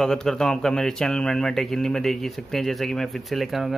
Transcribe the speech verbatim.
स्वागत करता हूं आपका मेरे चैनल मैनेजमेंट टेक हिंदी में। देख ही सकते हैं जैसा कि मैं फिर से लेकर आऊँगा